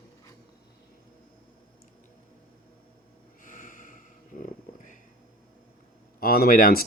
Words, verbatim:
Oh boy. On the way down.